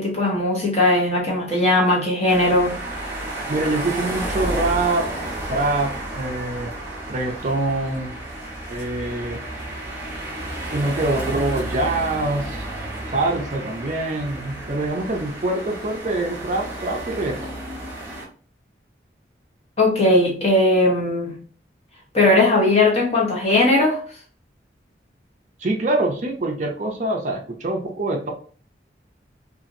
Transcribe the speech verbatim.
¿Qué tipo de música es la que más te llama? ¿Qué género? Mira, yo escucho mucho rap, rap, eh, reggaetón, eh, uno que otro jazz, salsa también, pero digamos que mi fuerte, fuerte es rap, rap y reggaetón. Ok, em, pero eres abierto en cuanto a géneros. Sí, claro, sí, cualquier cosa, o sea, escucho un poco de todo.